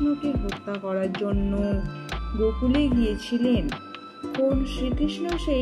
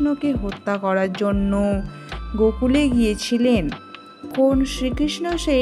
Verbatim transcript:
কৃষ্ণকে হত্যা করার জন্য গোকুলে গিয়েছিলেন। কোন শ্রীকৃষ্ণ সেই